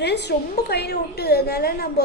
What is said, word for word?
friends ரொம்ப கையில் விட்டுறதுனால நம்ம